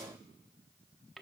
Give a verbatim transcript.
(no speech)